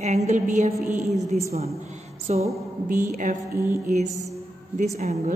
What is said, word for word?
angle B F E is this one. So B F E is this angle.